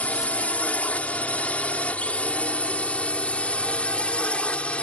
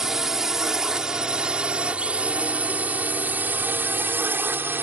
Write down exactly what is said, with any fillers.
(no speech)